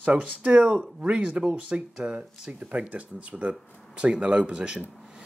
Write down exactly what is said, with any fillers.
So still reasonable seat to seat to peg distance with the seat in the low position.